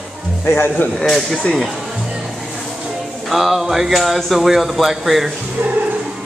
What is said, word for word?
Hey, how you doing? Hey, it's good seeing you. Oh my God, so way on the Black Freighter.